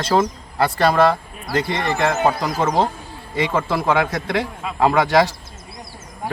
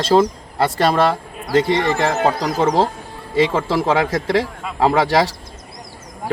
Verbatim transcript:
আসুন আজকে আমরা দেখি এটা কর্তন করব। এই কর্তন করার ক্ষেত্রে আমরা জাস্ট